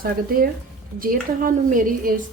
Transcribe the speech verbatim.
ਸਕਦੇ ਆ। ਜੇ ਤੁਹਾਨੂੰ ਮੇਰੀ ਇਸ